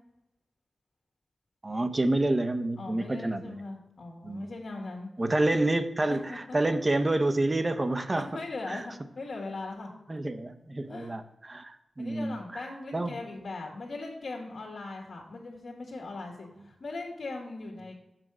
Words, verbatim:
อ๋อเกมไม่เล่นเลยครับอันนี้ผมไม่อ๋อไม่ค่อยถนัดเลยเล่นใช่ไหมคะอ๋ออืมไม่ใช่แนวนั้น โอ้ถ้าเล่นนี่ถ้าถ้าเล่นเกมด้วยดูซีรีส์ได้วยผมว่า ไม่เหลือไม่เหลือเวลาแล้วค่ะ ไม่เหลือไม่เหลือเวลาอืมอันนี้จะหลังแป้งเล่แล้วนเกมอีกแบบไม่ได้เล่นเกมออนไลน์ค่ะไม่ใช่ไม่ใช่ไม่ใช่ออนไลน์สิไม่เล่นเกมอยู่ใน